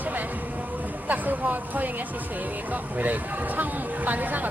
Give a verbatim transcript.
ใช่ไหมแต่คือพอพออย่างเงี้ยเฉยๆก็ไม่ได้ช่างตอนที่ช่างกับ